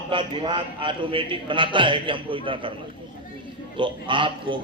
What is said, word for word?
आपका दिमाग ऑटोमेटिक बनाता है कि हमको इतना करना, तो आपको